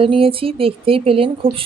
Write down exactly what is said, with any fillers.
নিয়েছি, দেখতেই পেলেন খুব